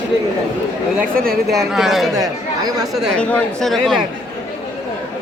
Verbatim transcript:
দেখছেন, আগে পাঁচশো দেন, এই দেখ